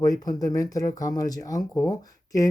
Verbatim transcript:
의 펀더멘털을 감안하지 않고 게임